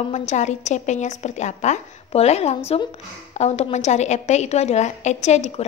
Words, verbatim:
mencari C P-nya seperti apa, boleh langsung uh, untuk mencari E P itu adalah E C dikurang